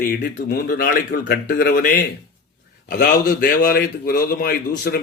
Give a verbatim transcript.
இடித்து மூன்று நாளைக்குள் கட்டுகிறவனே, அதாவது தேவாலயத்துக்கு விரோதமாய் தூஷணம்